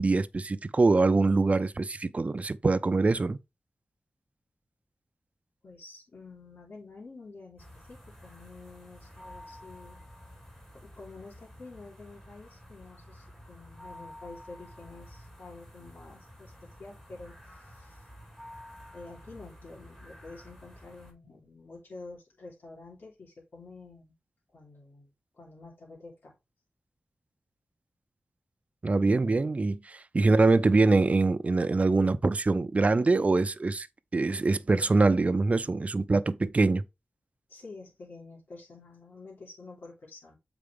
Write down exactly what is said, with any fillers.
día específico o algún lugar específico donde se pueda comer eso, ¿no? Pues, mm, a ver, no hay ningún día en específico, no es algo así. co- Como no está aquí, no es de mi país, no sé si con algún país de origen es algo más especial, pero eh, aquí no, lo, lo puedes encontrar en, en muchos restaurantes y se come cuando, cuando más te apetezca. Ah, bien, bien. Y, y generalmente viene en, en, en alguna porción grande o es, es, es, es personal, digamos, no es un, es un plato pequeño. Sí, es pequeño, es personal, normalmente es uno por persona.